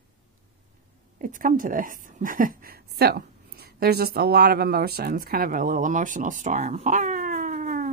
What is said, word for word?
it's come to this. So there's just a lot of emotions, kind of a little emotional storm.